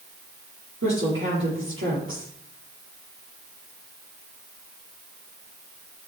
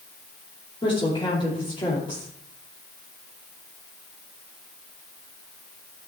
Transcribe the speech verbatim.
Crystal counted the strokes.